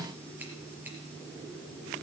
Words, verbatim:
(no speech)